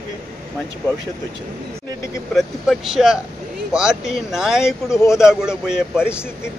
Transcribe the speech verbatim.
మంచి భవిష్యత్తు వచ్చింది. రెడ్డికి ప్రతిపక్ష పార్టీ నాయకుడు హోదా కూడా పోయే పరిస్థితి